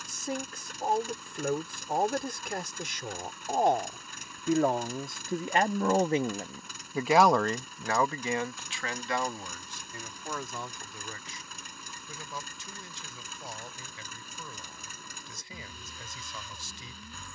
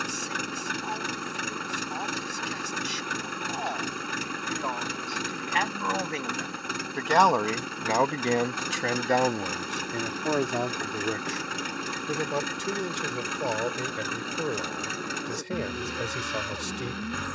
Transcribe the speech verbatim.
sinks, all that floats, all that is cast ashore, all belongs to the Admiral of England. The gallery now began to trend downwards in a horizontal direction, with about two inches of fall in every furlong. His hands, as he saw how steep